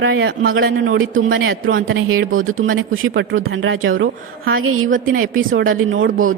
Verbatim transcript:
ಪ್ರಾಯ ಮಗಳನ್ನು ನೋಡಿ ತುಂಬಾನೇ ಹತ್ರು ಅಂತಾನೆ ಹೇಳ್ಬೋದು. ತುಂಬಾನೇ ಖುಷಿ ಪಟ್ಟರು ಧನರಾಜ್ ಅವರು. ಹಾಗೆ ಇವತ್ತಿನ ಎಪಿಸೋಡ್ ಅಲ್ಲಿ ನೋಡ್ಬೋದು